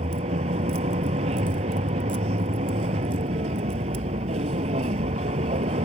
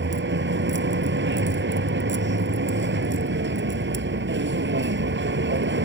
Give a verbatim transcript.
(no speech)